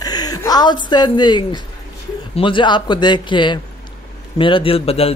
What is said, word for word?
Outstanding. मुझे आपको देख के मेरा दिल बदल